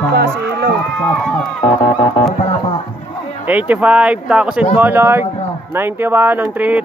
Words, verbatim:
Pa si Ilaw. eighty-five, tacos in color. ninety-one ang three hit.